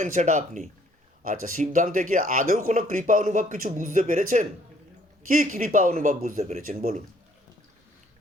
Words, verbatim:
সেটা আপনি। আচ্ছা, সিদ্ধান্তে কি আদৌ কোনো কৃপা অনুভব কিছু বুঝতে পেরেছেন? কি কৃপা অনুভব বুঝতে পেরেছেন বলুন?